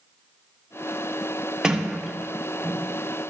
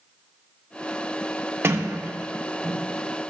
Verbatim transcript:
(no speech)